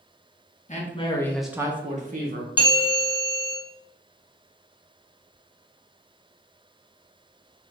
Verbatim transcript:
Aunt Mary has typhoid fever.